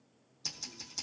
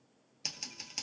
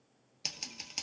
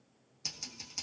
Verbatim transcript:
(no speech)